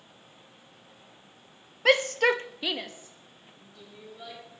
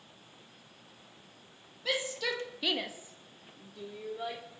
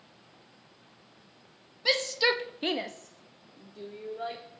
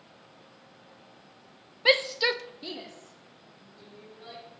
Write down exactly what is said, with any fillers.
Mister Penis, do you like